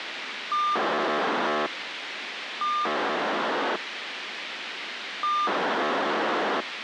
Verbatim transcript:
(no speech)